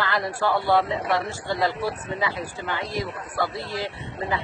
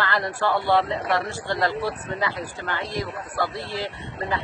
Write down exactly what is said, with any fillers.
معنا ان شاء الله بنقدر نشتغل للقدس من ناحيه اجتماعيه واقتصاديه من ناحيه